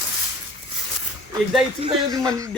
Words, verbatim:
एकदा इथून